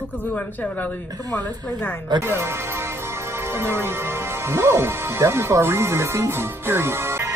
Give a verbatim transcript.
Because we want to chat with all of you. Come on, let's play Dino. Okay. Yo, for no reason. No, definitely for a reason. It's easy. Period.